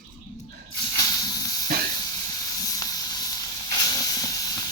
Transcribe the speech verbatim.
(no speech)